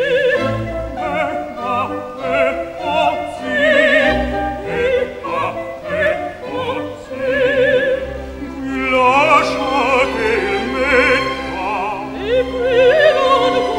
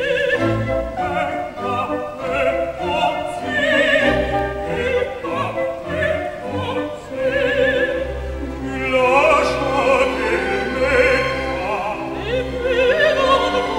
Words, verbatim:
(no speech)